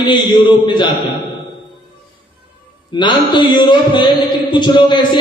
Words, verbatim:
Europe में जाते हैं। नाम तो यूरोप है, लेकिन कुछ लोग ऐसे